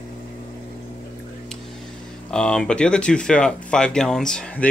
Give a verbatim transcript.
Um, but the other two five gallons, they